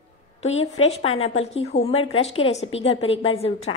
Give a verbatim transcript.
तो ये fresh pineapple की होममेड क्रश की रेसिपी घर पर एक बार ज़रूर ट्राई